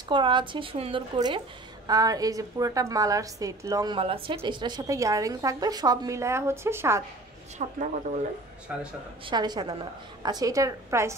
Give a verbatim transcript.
করা আছে সুন্দর করে। আর এই যে পুরোটা মালার সেট, লং মালার সেট, এটার সাথে ইয়াররিং থাকবে, সব মিলায়া হচ্ছে সাত সাত না কত বললেন? সাড়ে সাত সাড়ে সাত আনা। আচ্ছা, এটার প্রাইস